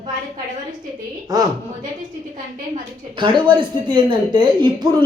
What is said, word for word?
కడవరి స్థితి ఏంటంటే ఇప్పుడు